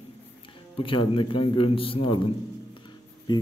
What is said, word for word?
Bu kağıdın ekran görüntüsünü alın.